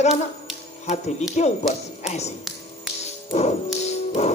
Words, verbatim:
ना हथेली के ऊपर से ऐसे